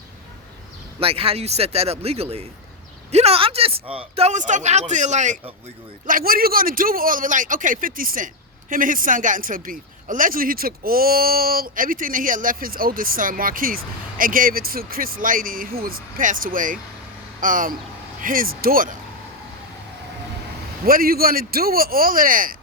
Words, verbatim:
Like, how do you set that up legally? You know, I'm just uh, throwing stuff out there. Like, like, what are you going to do with all of it? Like, okay, fifty Cent, him and his son got into a beef. Allegedly, he took all, everything that he had left his oldest son, Marquise, and gave it to Chris Lighty, who was passed away, um, his daughter. What are you going to do with all of that?